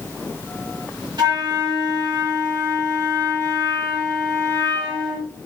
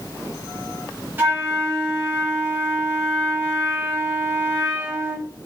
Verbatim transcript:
(no speech)